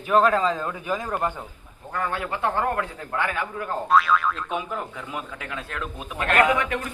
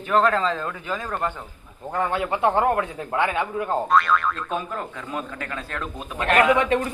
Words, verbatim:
જો ઘટે મારે ઓટી જો ને બ્રો પાછો છોકરા માજો પતો કરવો પડશે તમે ભડાને આબરૂ રખાવો એક કામ કરો ઘરમાં ઘટે કણે શેડું ભૂત બતાવો